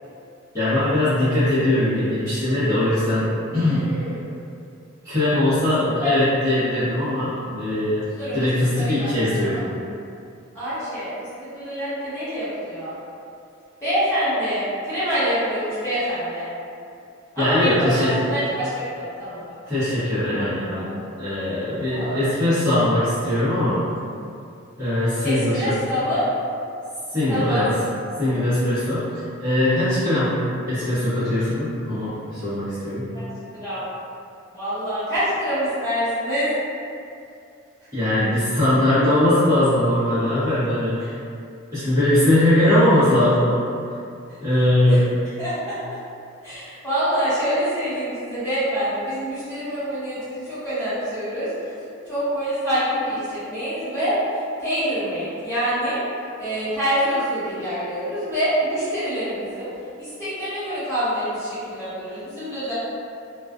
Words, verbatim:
Yani ben biraz dikkat ediyorum yediğim şeylere de o yüzden krem olsa evet diyebilirdim ama e, Dur direkt fıstıkı ikiye eziyordum. Ayşe fıstıklı latte neyle yapılıyor? Beyefendi kremayla yapılıyormuş beyefendi. Ama Yani yok, milk teşe bence başka bir tadı. Tamam hadi. teşekkür ederim efendim. E, bir espresso almak istiyorum ama e, single shot. Espresso mu? Single Tamam. evet. Single espresso. E, kaç gram espresso katıyorsun? Onu sormak istiyorum. Kaç gram? Vallahi kaç gram istersiniz? Yani bir standart olması lazım normalde hanımefendi. Hani şimdi benim istediğime göre olmaması lazım. Ee, Vallahi şöyle söyleyeyim size beyefendi. Biz müşteri memnuniyetini çok önemsiyoruz. Çok böyle sakin bir işletmeyiz ve tailor made yani e, terzi usulü ilerliyoruz ve müşterilerimizin isteklerine göre kahvelerimizi şekillendiriyoruz. Bizim de özel